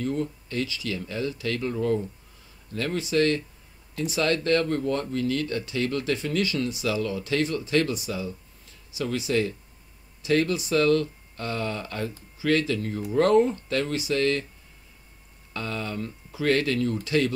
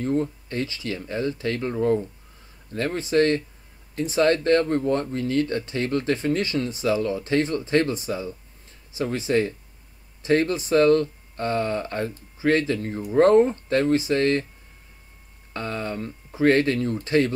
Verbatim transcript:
new H T M L table row. And then we say inside there we want we need a table definition cell or table table cell. So we say table cell, uh, I create a new row, then we say um, create a new table